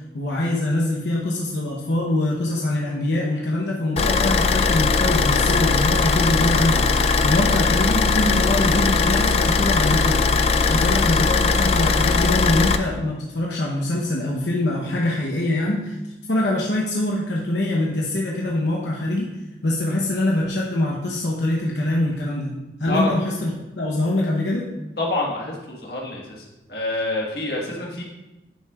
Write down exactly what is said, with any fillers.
وعايز انزل فيها قصص للاطفال وقصص عن الانبياء والكلام ده في موضوع ما بتتفرجش على مسلسل او فيلم او حاجه حقيقيه، يعني بتتفرج على شويه صور كرتونيه متجسده كده من موقع خارجي، بس بحس ان انا بتشد مع القصه وطريقه الكلام والكلام ده. هل انت اه لاحظت ده او ظهر لك قبل كده؟ طبعا لاحظته وظهر لي اساسا. آه في اساسا في